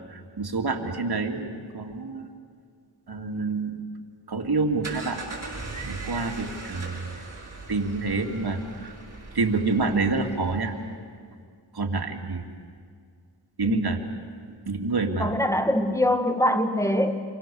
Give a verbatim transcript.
một số bạn ở trên đấy có uh, có yêu một hai bạn qua việc tìm như thế, mà tìm được những bạn đấy rất là khó nha. Còn lại thì ý mình là những người mà Có nghĩa là đã từng yêu những bạn như thế